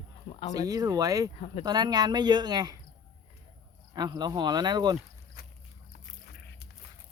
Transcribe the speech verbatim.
สีสวยตอนนั้นงานไม่เยอะไงเอาเราห่อแล้วนะทุกคน